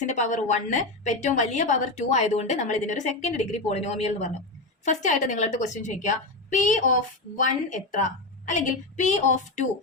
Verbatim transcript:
എക്സിന്റെ power one ഏറ്റവും വലിയ പവർ ടു ആയതുകൊണ്ട് നമ്മൾ ഇതിനൊരു സെക്കൻഡ് ഡിഗ്രി പോളിനോമിയൽ എന്ന് പറഞ്ഞു. ഫസ്റ്റ് ആയിട്ട് നിങ്ങളടുത്ത് ക്വസ്റ്റ്യൻ ചോദിക്കുക പി ഓഫ് വൺ എത്ര അല്ലെങ്കിൽ പി ഓഫ് ടു